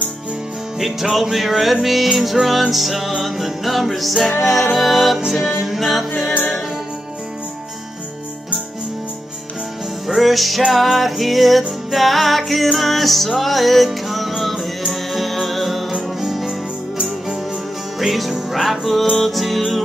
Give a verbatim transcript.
He told me red means run, son, the numbers add up to nothing. First shot hit the dock and I saw it coming. Raised a rifle to